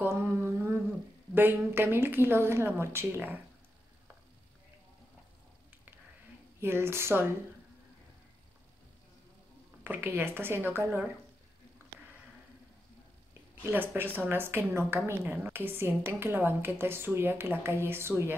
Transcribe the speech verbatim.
con veinte mil kilos en la mochila. Y el sol, porque ya está haciendo calor. Y las personas que no caminan, ¿no? Que sienten que la banqueta es suya, que la calle es suya.